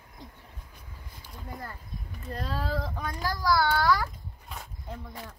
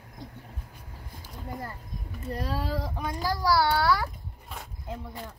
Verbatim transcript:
We're gonna go on the log and we're gonna